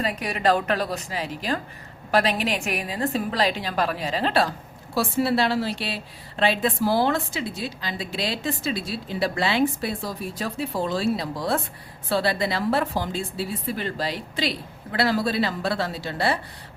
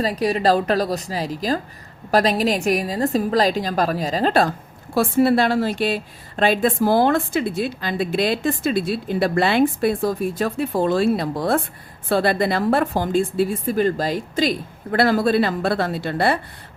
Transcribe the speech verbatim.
ഇതിനൊക്കെ ഒരു ഡൗട്ടുള്ള ക്വസ്റ്റ്യൻ ആയിരിക്കും. അപ്പോൾ അതെങ്ങനെയാണ് ചെയ്യുന്നതെന്ന് സിമ്പിളായിട്ട് ഞാൻ പറഞ്ഞു തരാം കേട്ടോ. ക്വസ്റ്റ്യൻ എന്താണെന്ന് നോക്കിയേ. Write the smallest digit and the greatest digit in the blank space of each of the following numbers so that the number formed is divisible by three. ഇവിടെ നമുക്കൊരു നമ്പർ തന്നിട്ടുണ്ട്.